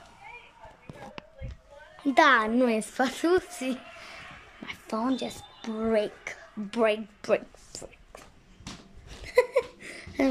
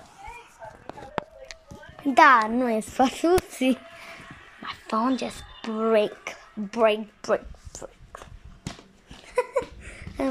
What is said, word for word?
That no es for Susie. My phone just break, break, break, break.